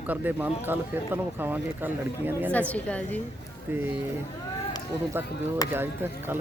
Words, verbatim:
ਕਰਦੇ ਬੰਦ ਕੱਲ ਫਿਰ ਤੁਹਾਨੂੰ ਵਿਖਾਵਾਂਗੇ ਕੱਲ ਲੜਕੀਆਂ ਦੀਆਂ। ਸਤਿ ਸ਼੍ਰੀ ਅਕਾਲ ਜੀ। ਤੇ ਉਦੋਂ ਤੱਕ ਦਿਓ ਇਜਾਜ਼ਤ। ਕੱਲ